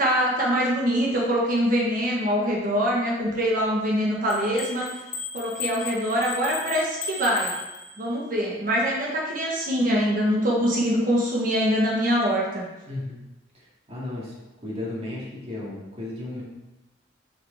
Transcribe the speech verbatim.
tá tá mais bonita, eu coloquei um veneno ao redor, né? Comprei lá um veneno Talesma, coloquei ao redor, agora parece que vai. Vamos ver, mas ainda tá criancinha ainda, não tô conseguindo consumir ainda na minha horta. Uhum. Ah, não, isso, cuidando bem, acho que que é uma coisa de um